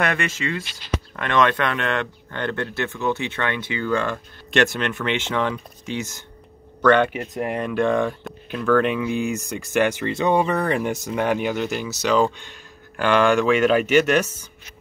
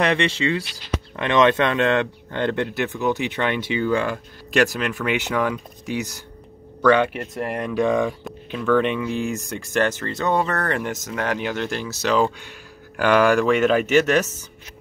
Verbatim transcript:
have issues. I know I found a, I had a bit of difficulty trying to uh, get some information on these brackets and uh, converting these accessories over and this and that and the other things. So uh, the way that I did this